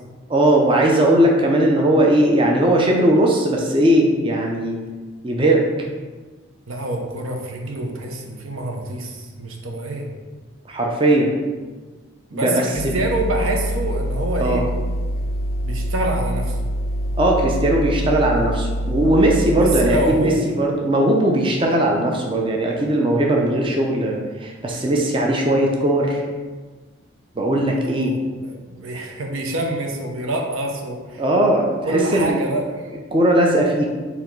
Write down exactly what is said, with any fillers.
اه وعايز اقول لك كمان ان هو ايه، يعني هو شبر ونص بس ايه يعني، يبهرك. لا هو الكرة في رجله وتحس ان في مغناطيس مش طبيعية. حرفيا. ب- بس بس. كريستيانو بحسه ان هو ايه، اه. بيشتغل على نفسه. اه كريستيانو بيشتغل على نفسه، وميسي برضه ميسي يعني، اكيد موهوب. ميسي برضه موهوب وبيشتغل على نفسه برضه، يعني اكيد الموهبه من غير شغل. بس ميسي عليه شويه كور، بقول لك ايه. بي- بيشمس وبيرقص وكل اه تحس حاجة. لا الكوره لازقه فيه.